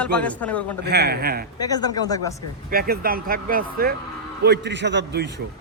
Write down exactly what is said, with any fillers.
পাকিস্তানি কোনটা দেখেন। হ্যাঁ হ্যাঁ প্যাকেজ দাম কেমন থাকবে আজকে? প্যাকেজ দাম থাকবে হচ্ছে পঁয়ত্রিশ হাজার দুইশো।